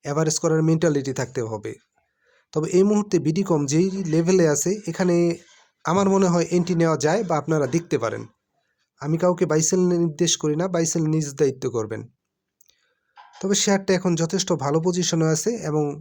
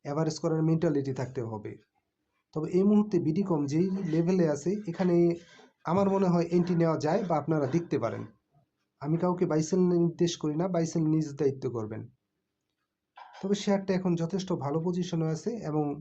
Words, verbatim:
Average করার mentality থাকতে হবে। তবে এই মুহূর্তে বিডিকম যেই লেভেলে আছে এখানে আমার মনে হয় এন্ট্রি নেওয়া যায় বা আপনারা দেখতে পারেন। আমি কাউকে বাইসেল নির্দেশ করি না, বাইসেল নিজ দায়িত্ব করবেন। তবে শেয়ারটা এখন যথেষ্ট ভালো পজিশনে আছে এবং